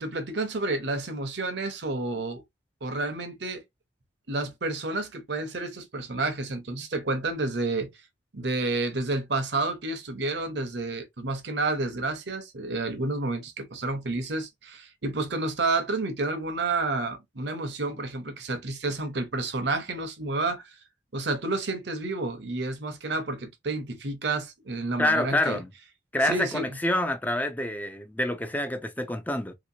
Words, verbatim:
¿Te platican sobre las emociones o, o realmente las personas que pueden ser estos personajes? Entonces te cuentan desde, de- desde el pasado que ellos tuvieron, desde, pues más que nada, desgracias, eh, algunos momentos que pasaron felices. Y pues cuando está transmitiendo alguna una emoción, por ejemplo, que sea tristeza, aunque el personaje no se mueva, o sea, tú lo sientes vivo y es más que nada porque tú te identificas en la Claro, manera en que... claro. Creas Sí, esa sí. conexión a través de, de lo que sea que te esté contando.